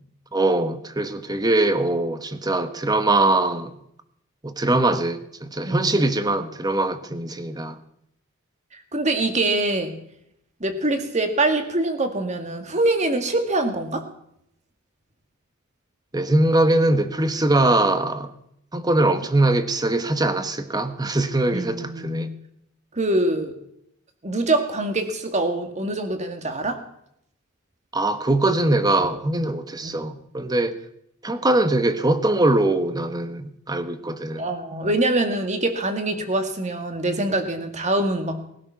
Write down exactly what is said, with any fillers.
어 그래서 되게 어 진짜 드라마 뭐 드라마지. 진짜 음. 현실이지만 드라마 같은 인생이다. 근데 이게 넷플릭스에 빨리 풀린 거 보면은 흥행에는 실패한 건가? 내 생각에는 넷플릭스가 판권을 엄청나게 비싸게 사지 않았을까? 하는 생각이 살짝 음. 드네. 그 누적 관객 수가 어, 어느 정도 되는지 알아? 아, 그것까지는 내가 확인을 못했어. 그런데 평가는 되게 좋았던 걸로 나는 알고 있거든. 어, 왜냐면은 이게 반응이 좋았으면 내 생각에는 다음은 막